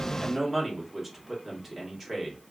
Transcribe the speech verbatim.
and no money with which to put them to any trade.